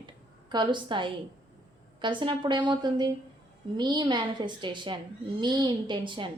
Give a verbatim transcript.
కలుస్తాయి. కలిసినప్పుడు ఏమవుతుంది? మీ మేనిఫెస్టేషన్, మీ ఇంటెన్షన్